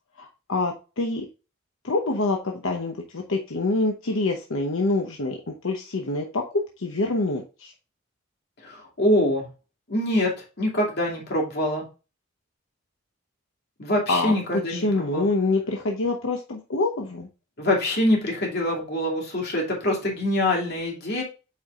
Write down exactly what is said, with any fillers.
А ты пробовала когда-нибудь вот эти неинтересные, ненужные, импульсивные покупки вернуть? О, нет, никогда не пробовала. Вообще А никогда не почему? пробовала. Не приходило просто в голову? Вообще не приходило в голову. Слушай, это просто гениальная идея.